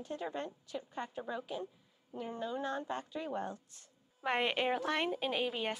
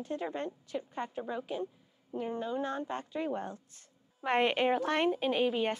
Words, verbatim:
Their bent chip cracked or broken, and there are no non-factory welds. My airline and A B S